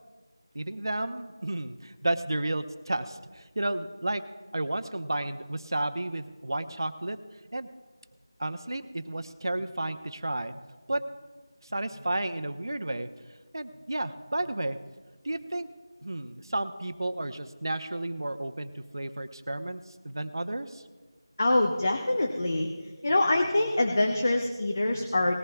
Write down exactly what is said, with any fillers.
eating them, that's the real test. You know, like I once combined wasabi with white chocolate, and honestly, it was terrifying to try, but satisfying in a weird way. And yeah, by the way, do you think hmm, some people are just naturally more open to flavor experiments than others? Oh, definitely. You know, I think adventurous eaters are